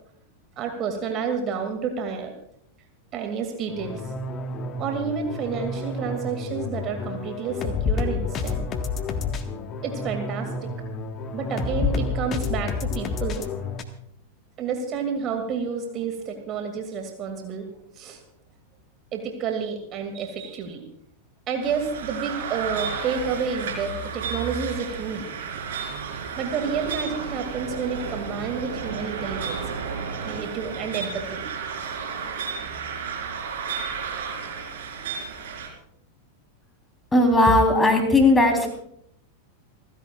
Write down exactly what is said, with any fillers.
are personalized down to ti- tiniest details, or even financial transactions that are completely secure and instant. It's fantastic. But again, it comes back to people understanding how to use these technologies responsibly, ethically, and effectively. I guess the big uh, takeaway is that the technology is a tool, but the real magic happens when it combined with human intelligence, creative, and empathy. Uh, wow, I think that's